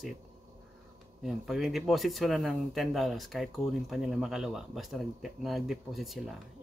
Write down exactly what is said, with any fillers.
Ayan, pag nag-deposit sila ng ten dollars, kahit kunin pa nila makalawa, basta nag-deposit sila,